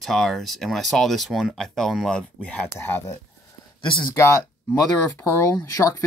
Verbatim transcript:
guitars, and when I saw this one, I fell in love. We had to have it. This has got mother of pearl shark fin